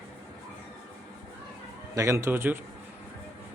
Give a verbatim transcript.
দেখেন তো হুজুর।